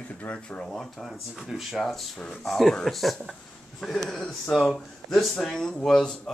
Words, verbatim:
We could drink for a long time. We could do shots for hours. So this thing was